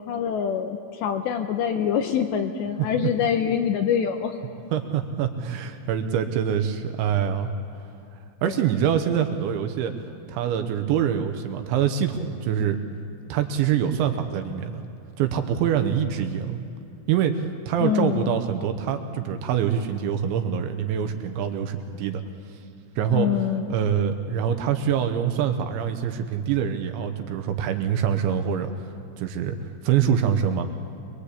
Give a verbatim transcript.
它的挑战不在于游戏本身，而是在于你的队友。而在真的是，哎呀！而且你知道现在很多游戏，它的就是多人游戏嘛，它的系统就是它其实有算法在里面的，就是它不会让你一直赢，因为它要照顾到很多，它就比如它的游戏群体有很多很多人，里面有水平高的，有水平低的。然后，呃，然后他需要用算法让一些水平低的人也要，就比如说排名上升或者就是分数上升嘛。